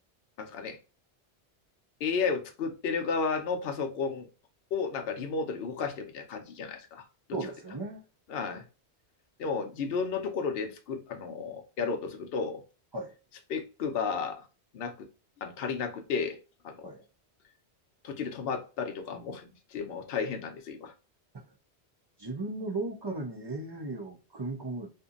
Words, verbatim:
なんですかね、エーアイ を作ってる側のパソコンをなんかリモートで動かしてるみたいな感じじゃないですか。どっちかというと。ね、はい。でも自分のところで作あのやろうとすると、はい、スペックがなくあの足りなくてあの、はい、途中で止まったりとかもしても大変なんです今。自分のローカルに エーアイ を組み込む